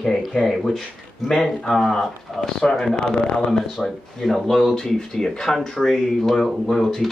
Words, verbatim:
K K, which meant uh, uh, certain other elements like, you know, loyalty to your country, loyal, loyalty